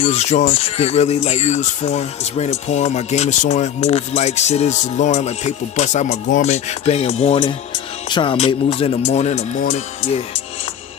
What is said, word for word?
was drawn, didn't really like you was foreign. It's raining pouring, my game is soaring. Move like cities Lauren, like paper bust out my garment. Banging warning, trying to make moves in the morning, the morning, yeah.